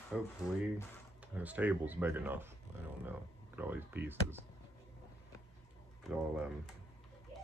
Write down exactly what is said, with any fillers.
Hopefully this table's big enough. I don't know. Look at all these pieces. Look at all them